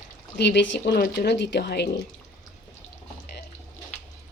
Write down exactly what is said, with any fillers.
ভেবেছি কোনোর জন্য দিতে হয়নি।